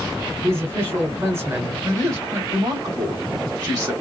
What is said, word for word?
his official huntsman. "It is quite remarkable," she said.